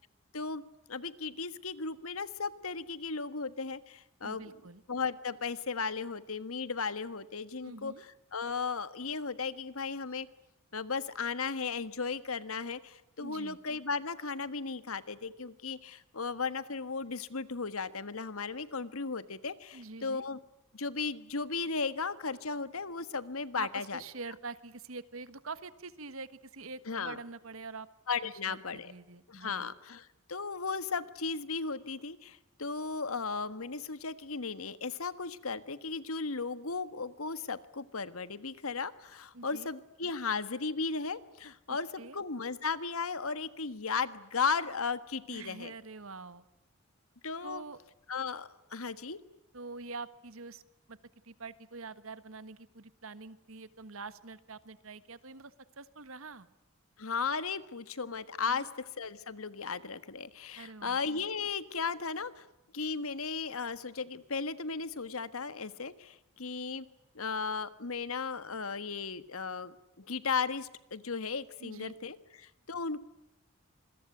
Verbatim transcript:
तो अभी किटीज़ के ग्रुप में ना सब तरीके के लोग होते हैं। अ, बिल्कुल। बहुत पैसे वाले होते हैं, मीड वाले होते हैं, हुँ, जिनको हुँ। अ, ये होता है कि भाई हमें अ, बस आना है, एन्जॉय करना है। तो वो जी। लोग कई बार ना खाना भी नहीं खाते थे, क्योंकि अ, वरना फिर वो डिस्ट्रीब्यूट हो जाता है। मतलब हमारे में कंट्री होते थे, जी, तो जी। जो भी जो भी रहेगा खर्चा होता है वो सब में बाँटा आपस में जाता शेयर था। ताकि किसी एक को एक तो काफ़ी अच्छी चीज़ है कि किसी एक पे हाँ। बर्डन ना पड़े और आप पूरा पढ़ना शेयर कर पड़े। लीजिए। जी। हाँ, तो वो सब चीज़ भी होती थी। तो अ, मैंने सोचा कि कि नहीं, नहीं ऐसा कुछ करते हैं कि जो लोगों को सबको परवड़े भी खरा, और जी। सबकी हाज़िरी भी रहे, और ओके। सबको मज़ा भी आए, और एक यादगार अ, किटी रहे। अरे वाओ! तो तो अ, हाँ जी। तो ये आपकी जो इस मतलब किटी पार्टी को यादगार बनाने की पूरी प्लानिंग थी, एकदम लास्ट मिनट पे आपने ट्राई किया, तो ये मतलब सक्सेसफुल रहा? हाँ, अरे पूछो मत, आज तक स सब लोग याद रख रहे हैं। अरे वाह! अ, ये क्या था ना कि मैंने अ, सोचा कि पहले तो मैंने सोचा था ऐसे कि अ, मैं ना अ, ये अ, गिटारिस्ट जो है एक जी। सिंगर थे, तो उन